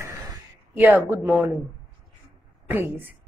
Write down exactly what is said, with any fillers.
Yeah, good morning. Please,